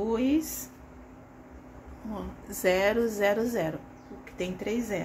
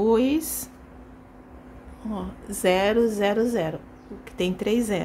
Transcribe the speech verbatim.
dois, ó, zero, zero, zero, que tem três zeros.